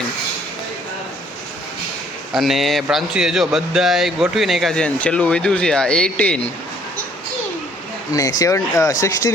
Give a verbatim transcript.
અને પ્રાંશુએ જો બધાય ગોઠવી નાખ્યા છે. છેલ્લું વધ્યું છે આ એટીન ને સેવન સિક્સટીન